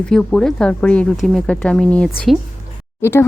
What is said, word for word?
Review পড়ে তারপরে এই রুটি মেকারটা আমি নিয়েছি। এটা